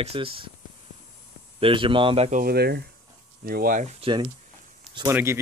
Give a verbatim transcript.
Texas. There's your mom back over there, and your wife, Jenny. Just want to give you